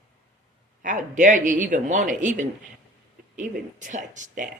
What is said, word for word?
How dare you even want to even, even touch that?